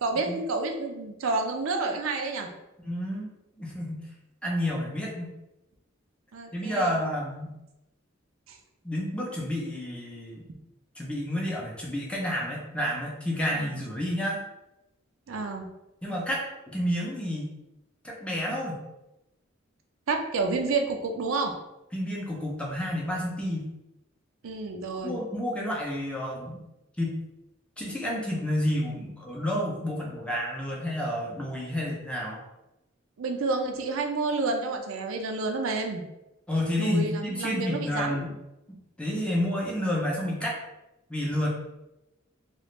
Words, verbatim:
Cậu biết cậu biết trò ngâm nước là cái hay đấy nhỉ? Ừ. Ăn nhiều để biết. Thế bây giờ Ok. đến bước chuẩn bị chuẩn bị nguyên liệu này, chuẩn bị cách làm đấy. Làm đấy, thịt gà thì rửa đi nhá. À, Nhưng mà cắt cái miếng thì cắt bé thôi. cắt kiểu viên viên cục cục đúng không? Viên viên cục cục tầm hai đến ba xăng ti mét. Ừ rồi. Mua mua cái loại uh, thịt, chị thích ăn thịt là gì, ở đâu, bộ phận của gà, lườn hay là đùi hay là nào? Bình thường thì chị hay mua lườn cho bọn trẻ vì là lườn nó mềm. Ờ thế Đùi thì làm, đi làm chiên miếng thịt nó bị uh, rắn. thế thì mua ít lườn vào xong mình cắt vì lườn.